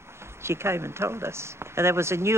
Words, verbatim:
She came and told us. And there was a new